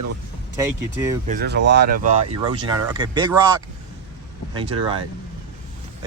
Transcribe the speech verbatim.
It'll take you too, because there's a lot of uh, erosion out there. Okay, big rock, hang to the right.